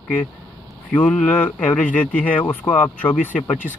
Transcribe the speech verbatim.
के fuel average देती है उसको आप चौबीस से पच्चीस